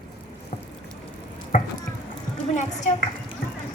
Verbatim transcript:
ఇప్పుడు నెక్స్ట్